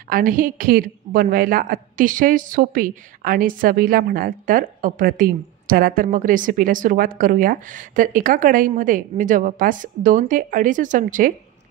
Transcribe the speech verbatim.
आणि ही खीर बनवायला अतिशय सोपी आणि चवीला म्हणाल तर अप्रतिम। चला तर मग रेसिपीला सुरुवात करूया। तर एका कढईमध्ये मी जवळपास दोन ते अडीच चमचे